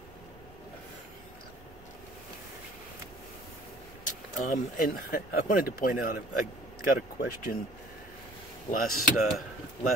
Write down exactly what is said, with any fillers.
Um, and I wanted to point out, I got a question last uh, last.